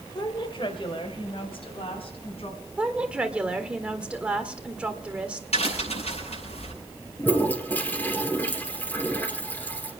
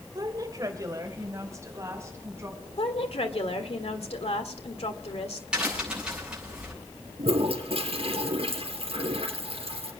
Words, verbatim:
Permanent regular, he announced at last, and dropped. Permanent regular, he announced at last, and dropped the wrist.